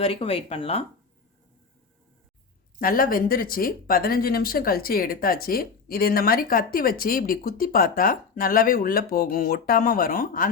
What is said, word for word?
வரைக்கும் வெயிட் பண்ணலாம். நல்லா வெந்துருச்சு. பதினஞ்சு நிமிஷம் கழித்து எடுத்தாச்சு. இது இந்த மாதிரி கத்தி வச்சு இப்படி குத்தி பார்த்தா நல்லாவே உள்ளே போகும், ஒட்டாமல் வரும்.